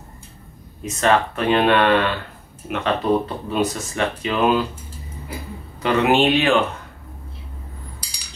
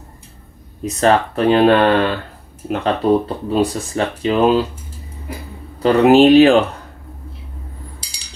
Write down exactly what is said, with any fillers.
isakto nyo na nakatutok dun sa slot yung tornilyo.